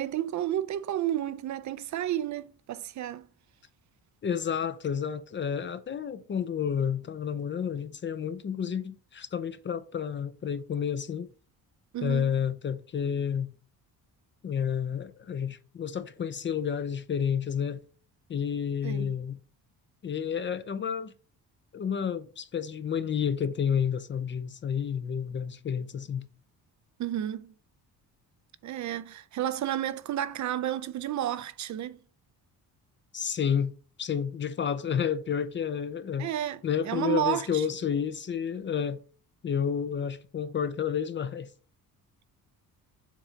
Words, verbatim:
Aí tem como, não tem como muito, né? Tem que sair, né? Passear. Exato, exato. É, até quando eu estava namorando, a gente saía muito, inclusive justamente para para ir comer assim, Uhum. é, até porque é, a gente gostava de conhecer lugares diferentes, né? E, É. e é, é uma, uma espécie de mania que eu tenho ainda, sabe? De sair e ver lugares diferentes assim. Uhum. É. Relacionamento quando acaba é um tipo de morte, né? Sim, sim, de fato. É pior que é, é, É, não é a é uma primeira vez que eu morte. ouço isso e é, eu acho que concordo cada vez mais.